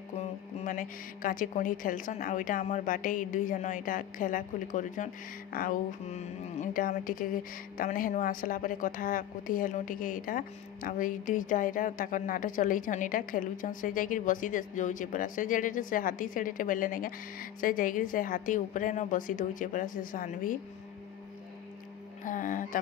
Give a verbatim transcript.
माने काची कोणी खेलसन आ इटा हमर बाटे ई दुई जन इटा खेला खुली करूछन आ इटा हम टिके तामने हेनु आसला परे कथा कुथी हेलु टिके इटा आ ई दुईटा इटा ताकर नाटक चलैछन इटा खेलुछन से जाइकि बसी दे जोचे परा से जेडे से हाथी सेडे बेले नेगा से जाइकि से हाथी ऊपर न बसी दोचे परा से सानवी